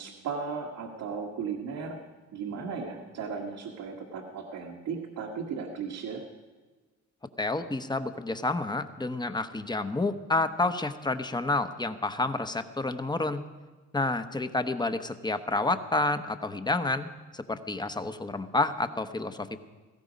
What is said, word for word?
spa atau kuliner, gimana ya caranya supaya tetap otentik tapi tidak klise? Hotel bisa bekerja sama dengan ahli jamu atau chef tradisional yang paham resep turun-temurun. Nah, cerita di balik setiap perawatan atau hidangan, seperti asal-usul rempah atau filosofi